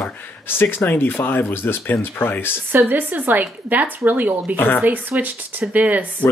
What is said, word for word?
six ninety-five was this pin's price. So this is like, that's really old because uh-huh. they switched to this